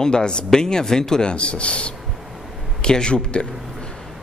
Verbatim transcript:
das bem-aventuranças, que é Júpiter.